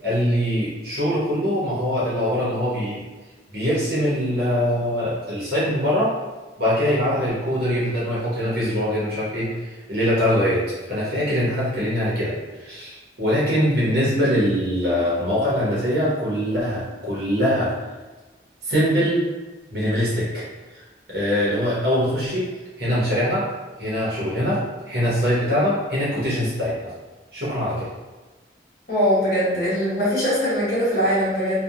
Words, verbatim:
قال لي شغله كله، ما هو العباره اللي هو بي بيرسم ال- السايت من بره، وبعد كده يبعت للكودر يبدا ان هو يحط هنا في زرار هنا مش عارف ايه الليله بتاعته ديت. فانا فاكر ان حد كلمني عن كده. ولكن بالنسبه للمواقع الهندسيه كلها كلها سيمبل مينيماليستيك. اللي هو اول ما تخشي هنا مشاريعنا، هنا شغلنا، هنا السايت بتاعنا، هنا الكوتيشنز بتاعتنا، شكرا على كده. واو بجد ال- مفيش اسهل من كده في العالم بجد.